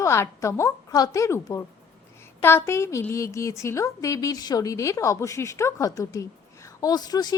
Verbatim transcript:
আটতম ক্ষতের উপর। তাতেই মিলিয়ে গিয়েছিল দেবীর শরীরের অবশিষ্ট ক্ষতটি। অশ্রু